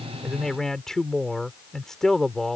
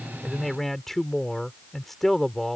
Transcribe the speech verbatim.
and then they ran two more, and still the ball